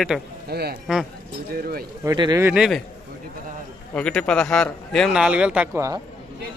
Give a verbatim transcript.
ఒకటి ఇరవై ఒకటి పదహారు ఏం నాలుగు వేలు తక్కువ.